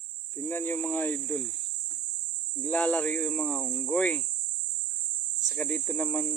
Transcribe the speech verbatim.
Tingnan nyo mga idol. Naglalaro yung mga unggoy. Saka dito naman